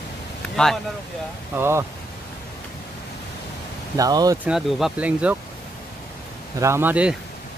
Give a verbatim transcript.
Hai. Oh. Lão tengah dua bab lengjok. Rama de